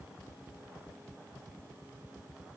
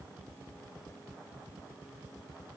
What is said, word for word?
(no speech)